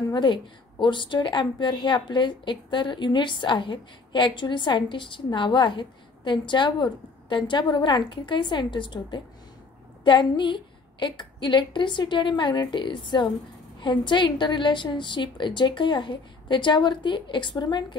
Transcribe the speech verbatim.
मध्ये Oersted ampere हे आपले एकतर युनिट्स आहेत, हे ॲक्च्युली सायंटिस्टची नावं आहेत. त्यांच्यावर त्यांच्याबरोबर आणखी काही सायंटिस्ट होते. त्यांनी एक इलेक्ट्रिसिटी आणि मॅग्नेटिझम ह्यांचे इंटर रिलेशनशिप जे काही आहे त्याच्यावरती एक्सपेरिमेंट